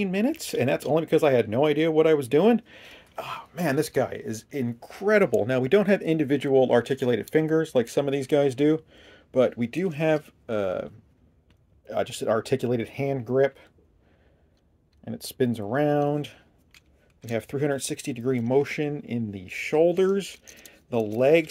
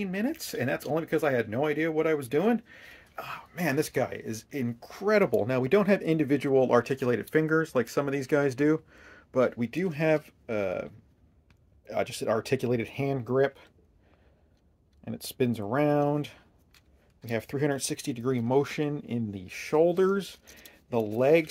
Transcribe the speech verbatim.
minutes, and that's only because I had no idea what I was doing. Oh, man, this guy is incredible. Now, we don't have individual articulated fingers like some of these guys do, but we do have uh, uh, just an articulated hand grip, and it spins around. We have three hundred sixty degree motion in the shoulders. The legs